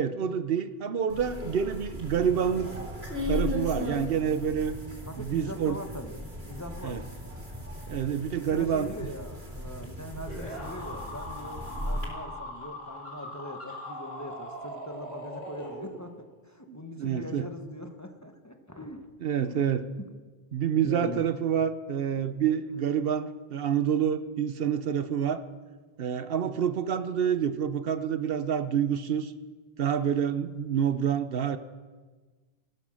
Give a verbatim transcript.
Evet, o da değil ama orada gene bir garibanlık tarafı var. Yani gene böyle biz orada evet. Evet, bir de garibanlık. Evet, evet, evet. Bir mizah tarafı var, bir gariban Anadolu insanı tarafı var. Ama propaganda da öyle değil. Propaganda da biraz daha duygusuz, daha böyle nobran, daha